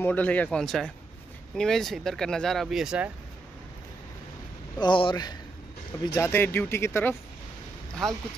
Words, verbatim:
Model है या कौन सा है। एनीवेज इधर का नज़ारा अभी ऐसा है और अभी जाते हैं ड्यूटी की तरफ। हाल कुछ